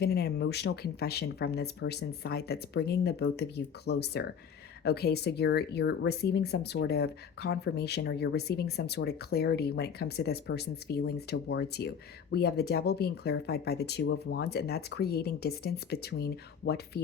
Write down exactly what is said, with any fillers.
been an emotional confession from this person's side that's bringing the both of you closer. Okay, so you're you're receiving some sort of confirmation, or you're receiving some sort of clarity when it comes to this person's feelings towards you. We have the Devil being clarified by the Two of Wands, and that's creating distance between what feels